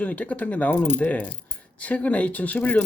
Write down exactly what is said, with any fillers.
깨끗한 게 나오는데 최근에 이천십일